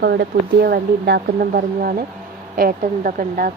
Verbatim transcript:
അപ്പോൾ ഇവിടെ പുതിയ വണ്ടി ഉണ്ടാക്കുന്നും പറഞ്ഞാണ് ഏട്ടൻ ഇതൊക്കെ ഉണ്ടാക്കുക.